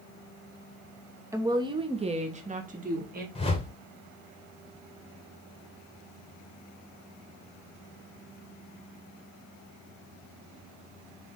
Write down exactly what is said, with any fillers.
And will you engage not to do it?